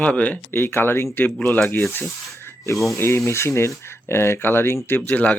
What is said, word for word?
ভাবে এই কালারিং টেপগুলো লাগিয়েছে এবং এই মেশিনের কালারিং টেপ যে লাগা